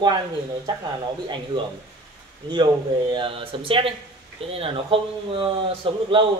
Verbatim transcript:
quan thì nó chắc là nó bị ảnh hưởng nhiều về uh, sấm sét đấy, cho nên là nó không uh, sống được lâu.